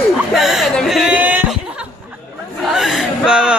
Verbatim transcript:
爸爸。